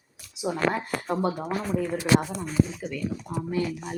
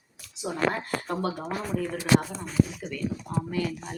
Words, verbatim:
So நம்ம ரொம்ப கவனமுடையவர்களாக நாம் இருக்க வேண்டும். ஆமென்.